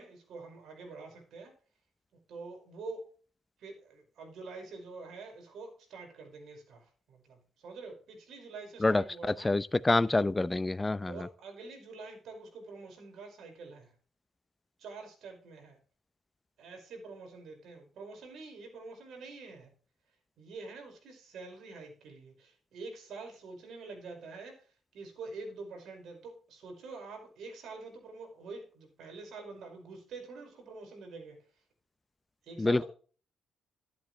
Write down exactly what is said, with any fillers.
इसको हम आगे बढ़ा सकते हैं। तो वो फिर अब जुलाई से जो है इसको स्टार्ट कर देंगे, इसका मतलब समझ रहे हो, पिछली जुलाई से प्रोडक्ट, अच्छा इस पे काम चालू कर देंगे। हाँ हाँ हाँ, अगली जुलाई तक उसको प्रमोशन का साइकिल है, चार स्टेप में है, ऐसे प्रमोशन देते हैं। प्रमोशन नहीं, ये प्रमोशन का नहीं है, ये है उसकी सैलरी हाइक के लिए। एक साल सोचने में लग जाता है कि इसको एक दो परसेंट दे, तो सोचो आप एक साल में तो प्रमो हो, पहले साल बंदा अभी घुसते ही थोड़े उसको प्रमोशन दे देंगे, एक साल